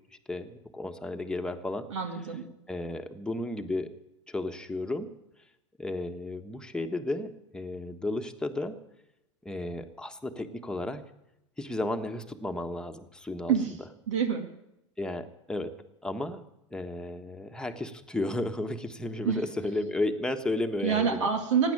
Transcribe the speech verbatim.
işte, yok on saniyede geri ver falan. Anladım. Eee, bunun gibi çalışıyorum. Eee, bu şeyde de, eee, dalışta da, eee, aslında teknik olarak hiçbir zaman nefes tutmaman lazım suyun altında. Değil mi? Yani, evet ama, eee, herkes tutuyor. Kimse birbirine söylemiyor. Öğretmen söylemiyor Yani, yani bunu. aslında